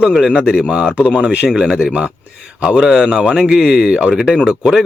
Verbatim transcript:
அற்புதங்கள் என்ன தெரியுமா? அற்புதமான விஷயங்கள் என்ன தெரியுமா? அவரை நான் வணங்கி அவர்கிட்ட என்னோட குறை